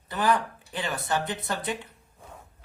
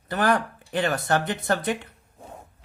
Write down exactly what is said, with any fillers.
তোমরা এ দেখো subject subject